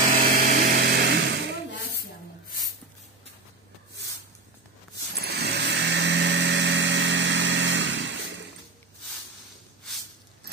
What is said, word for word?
(no speech)